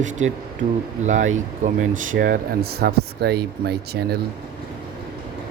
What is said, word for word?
Requested to like, comment, share and subscribe my channel.